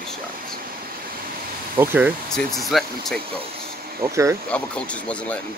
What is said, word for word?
shots. Okay. Since it's letting them take those. Okay. The other coaches wasn't letting them